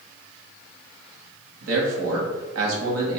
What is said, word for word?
Therefore, as woman